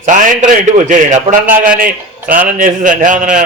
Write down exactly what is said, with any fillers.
సాయంత్రం ఇంటికి వచ్చేయండి. అప్పుడన్నా కానీ స్నానం చేసి సంధ్యావందనం